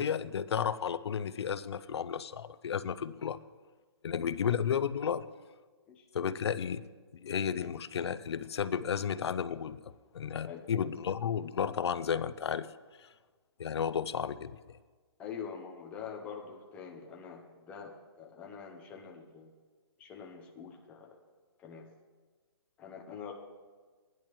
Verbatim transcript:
هي انت تعرف على طول ان في ازمه في العمله الصعبه، في ازمه في الدولار، انك بتجيب الادويه بالدولار، فبتلاقي هي دي المشكله اللي بتسبب ازمه عدم وجود ان تجيب الدولار، والدولار طبعا زي ما انت عارف يعني وضعه صعب جدا. ايوه، ما هو ده برضه تاني، انا ده انا مش انا ال- مش انا المسؤول ك... كناس. انا انا